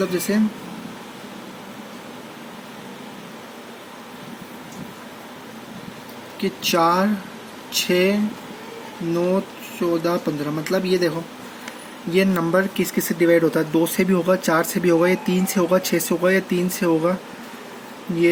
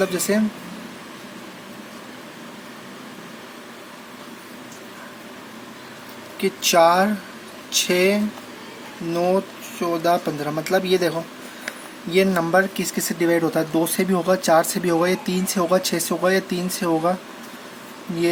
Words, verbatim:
of the same. कि चार छः नौ चौदह पंद्रह, मतलब ये देखो ये नंबर किस किस से डिवाइड होता है, दो से भी होगा, चार से भी होगा, ये तीन से होगा, छः से होगा, ये तीन से होगा, ये